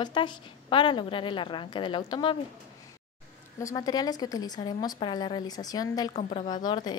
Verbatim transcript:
voltaje para lograr el arranque del automóvil. Los materiales que utilizaremos para la realización del comprobador de